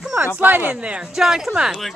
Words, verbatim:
Come on, slide in there. John, come on.